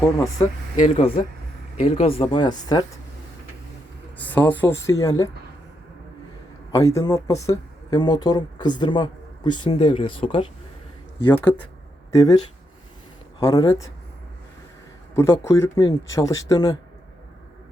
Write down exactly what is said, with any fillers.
Forması el gazı. El gazı da bayağı sert. Sağ sol sinyali. Aydınlatması ve motorun kızdırma güçünü devreye sokar. Yakıt, devir, hararet. Burada kuyruk milinin çalıştığını